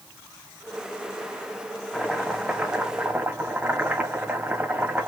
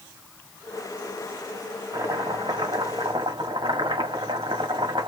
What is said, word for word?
(no speech)